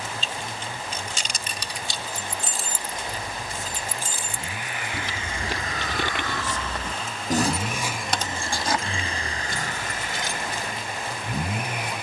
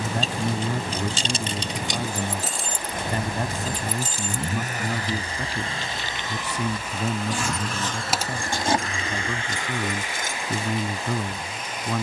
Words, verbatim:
that immediate wisdom will occupy the most, and that separation will not only be accepted, which seemed one moment of success, although considering his name was Bruin, one